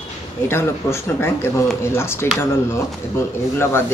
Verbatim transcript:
এটা হলো প্রশ্ন ব্যাংক এবং লাস্টে এটা হলো নো এবং এগুলো বাদে